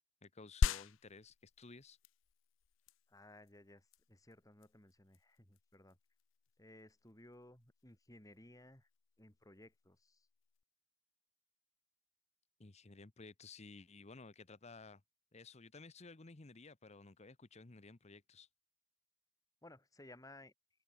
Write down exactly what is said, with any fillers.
me causó interés que estudies. Ah, ya, ya, es es cierto, no te mencioné, perdón. Eh, estudio ingeniería en proyectos. Ingeniería en proyectos y, y bueno, ¿de qué trata eso? Yo también estudio alguna ingeniería, pero nunca había escuchado ingeniería en proyectos. Bueno, se llama